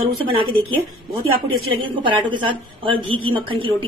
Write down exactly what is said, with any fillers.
जरूर से बना के देखिए, बहुत ही आपको टेस्टी लगेगी इनको पराठों के साथ और घी की मक्खन की रोटी